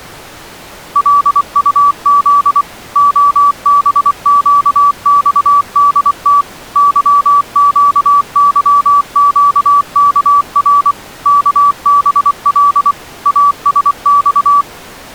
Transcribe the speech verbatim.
(no speech)